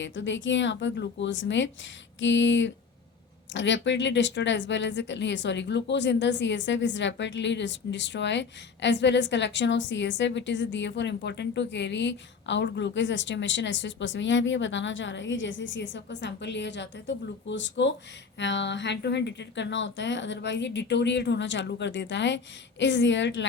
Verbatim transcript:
तो देखिए यहाँ पर ग्लूकोज में कि rapidly destroyed as well as a, sorry glucose in the C S F is rapidly dis- destroyed as well as collection of C S F. It is therefore important to carry out glucose estimation as soon as possible. यहाँ भी ये बताना चाह रहा है कि जैसे C S F का सैंपल लिया जाता है तो ग्लूकोज को हैंड टू हैंड डिटेक्ट करना होता है, अदरवाइज ये डिटोरिएट होना चालू कर देता है. इस देयर